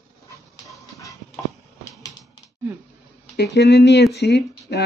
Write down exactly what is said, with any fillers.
এখানে নিয়েছি